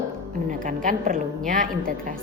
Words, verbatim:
menekankan perlunya integrasi